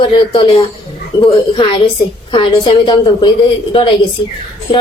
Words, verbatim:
তলে খায় রয়েছে খায় রয়েছে আমি দমদম করে ডরাই গেছি।